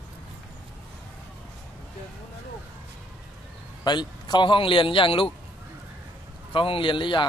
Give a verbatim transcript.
ไปเข้าห้องเรียนยังลูกเข้าห้องเรียนหรือยัง